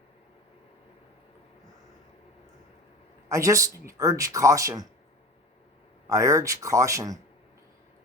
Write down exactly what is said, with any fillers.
I just urge caution. I urge caution.